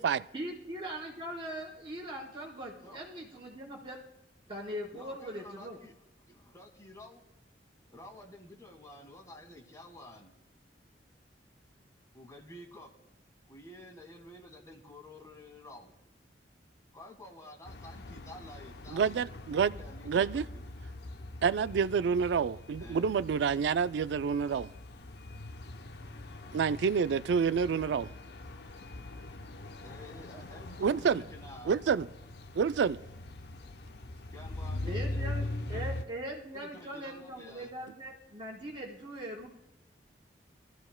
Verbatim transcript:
Phải. İran çalı, İran çalı koy. En mi tunggu ngapet tani pun boleh cuma. Raki raw, raw ada gitu wan, wah kaya gay cawan. Bukan bikok, kuye na yang luar ada koror raw. Kau kau wan, nak kita lagi. Gajah, gajah, gajah. Anak dia tu runa raw. Belum madura nyara dia tu runa raw. nineteen eighty-two ini runa raw. Wilson, Wilson, Wilson. Eh, yang eh eh yang kalau yang nineteen eighty-two eru